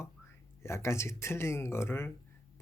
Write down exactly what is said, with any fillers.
약간씩 틀린 거를